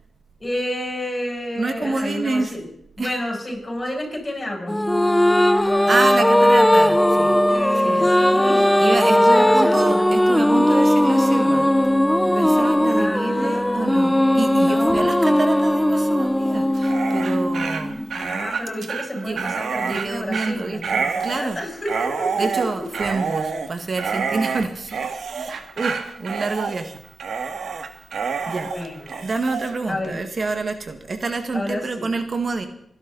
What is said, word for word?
Eh, ¿No hay comodines? No, sí. Bueno, sí, comodines que tiene agua. Ah, la catarata. Sí, sí, sí. Estuve a punto, estuve a punto de decirlo así, ¿no? Pensaba que divide o no. Y, y yo fui a las cataratas de Iguazú, amiga. Pero. Pero viste que se puede pasar. Llegué durmiendo, ¿viste? Claro. De hecho, fui en bus. Pasé de Argentina a Brasil. Uf, un largo viaje. Ya. Dame otra pregunta, a ver, a ver si ahora la chunto. Esta la chunté, pero sí, con el comodín.